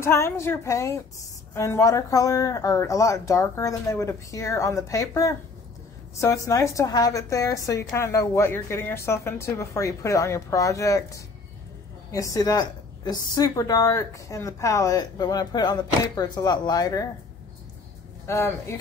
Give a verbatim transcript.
Sometimes your paints and watercolor are a lot darker than they would appear on the paper. So it's nice to have it there so you kind of know what you're getting yourself into before you put it on your project. You see that is super dark in the palette, but when I put it on the paper, it's a lot lighter. Um, you